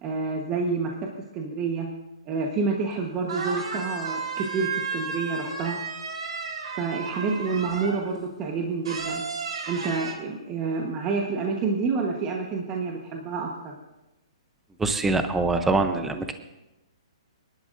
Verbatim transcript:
آه، زي مكتبة اسكندرية. آه، في متاحف برضو زرتها كتير في اسكندرية رحتها. فالحاجات والمعمورة برضو بتعجبني جدا. انت آه، معايا في الأماكن دي ولا في أماكن تانية بتحبها أكتر؟ بصي، لا هو طبعا الاماكن